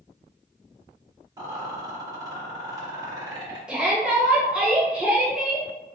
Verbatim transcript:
ten dollars? Are you kidding me?